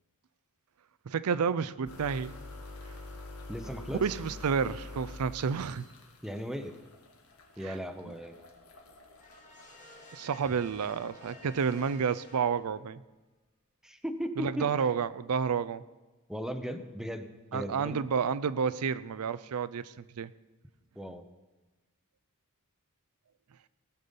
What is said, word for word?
الفكرة ده مش منتهي، لسه ما خلصش. مش مستمر، هو في نفس الوقت يعني وقف. يا لا هو يعني صاحب ال- كاتب المانجا صباعه وجعه باين، بيقول لك ظهره وجعه، ظهره وجعه. والله بجد بجد ع- بجد عنده الب... بجد. عنده البواسير، ما بيعرفش يقعد يرسم كتير. واو.